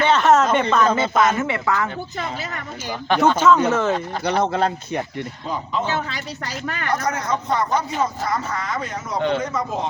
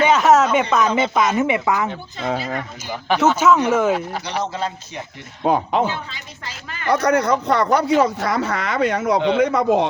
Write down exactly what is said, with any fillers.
แต่แม่ปานแม่ปานคือแม่ปางทุกช่องเลยค่ะทุกช่องเลยก็เรากำลังเครียดอยู่นี่บอกเอาเจ้าหายไปไสมากเอาเขาเนี่ยเขาขวาความคิดของถามหาไปอย่างดอกผมเลยมาบอก